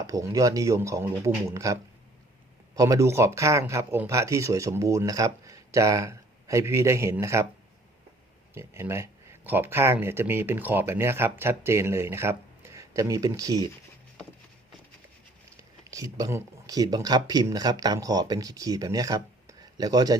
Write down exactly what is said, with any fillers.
ผงยอดนิยมของหลวงปู่หมุนครับพอมาดูขอบข้างครับองค์พระที่สวยสมบูรณ์นะครับจะให้พี่ได้เห็นนะครับเห็นไหมขอบข้างเนี่ยจะมีเป็นขอบแบบนี้ครับชัดเจนเลยนะครับจะมีเป็นขีดขีดบังขีดบังคับพิมพ์นะครับตามขอบเป็นขีดขีดแบบนี้ครับแล้วก็จะ